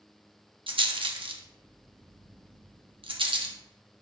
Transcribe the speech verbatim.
(no speech)